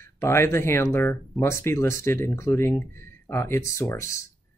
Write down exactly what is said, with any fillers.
by the handler must be listed, including uh, its source.